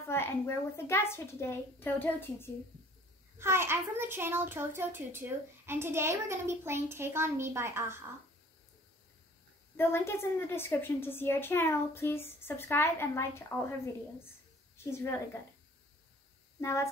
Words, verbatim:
And we're with a guest here today, Toto Tutu. Hi, I'm from the channel Toto Tutu, and today we're going to be playing Take On Me by a-ha. The link is in the description to see her channel. Please subscribe and like all her videos. She's really good. Now let's